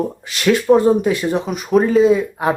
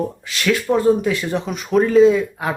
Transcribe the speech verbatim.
শেষ পর্যন্ত এসে যখন শরীরে আর